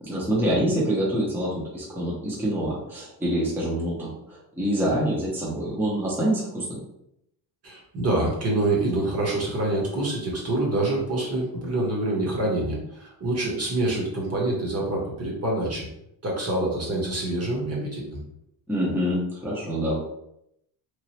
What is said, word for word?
Ну, смотри, а если приготовить салат вот из кно из киноа или, скажем, нута и заранее взять с собой, он останется вкусным? Да, кино и нут хорошо сохраняют вкус и текстуру даже после определенного времени хранения. Лучше смешивать компоненты и заправку перед подачей. Так салат останется свежим и аппетитным. Мгм. Хорошо, да.